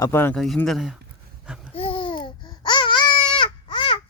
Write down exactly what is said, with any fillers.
아빠랑 가기 힘들어요.